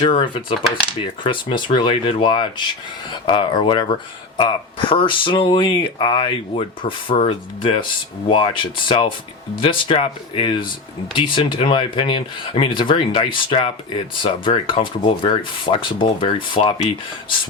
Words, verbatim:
sure if it's supposed to be a Christmas related watch uh, or whatever. Uh, personally, I would prefer this watch itself. This strap is decent in my opinion. I mean, it's a very nice strap. It's uh, very comfortable, very flexible, very floppy.